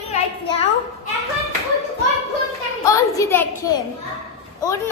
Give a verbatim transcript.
Right now. Oh, you that came.